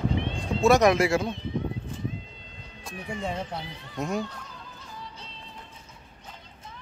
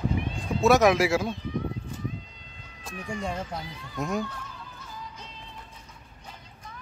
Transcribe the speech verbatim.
इसको पूरा काट दे करना, निकल जाएगा पानी से।